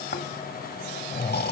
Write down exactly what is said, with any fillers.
(no speech)